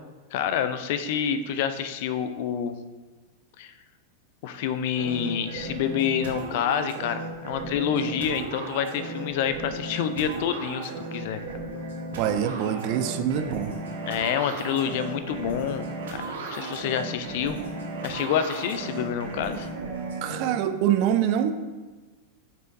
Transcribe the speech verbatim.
Cara, eu não sei se tu já assistiu o, o filme Se Beber Não Case, cara. É uma trilogia, então tu vai ter filmes aí pra assistir o dia todinho, se tu quiser, cara. Uai, é bom, em três filmes é bom. É uma trilogia muito bom, cara. Não sei se você já assistiu. Já chegou a assistir Se Beber Não Case? Cara, o nome não